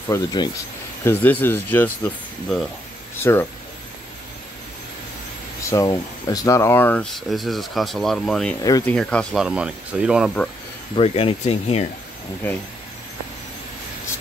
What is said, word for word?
for the drinks, because this is just the the syrup. So it's not ours. This is costs a lot of money. Everything here costs a lot of money. So you don't want to br break anything here. Okay.